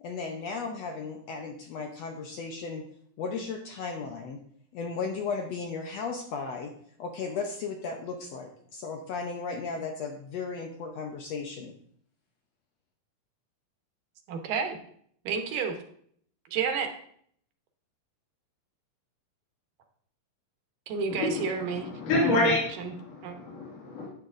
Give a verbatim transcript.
And then now I'm having, adding to my conversation, what is your timeline? And when do you want to be in your house by? Okay, let's see what that looks like. So I'm finding right now that's a very important conversation. Okay, thank you. Janet? Can you guys hear me? Good morning.